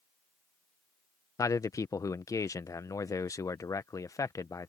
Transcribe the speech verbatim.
Neither the people who engage in them nor those who are directly affected by